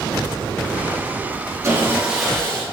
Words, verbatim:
(no speech)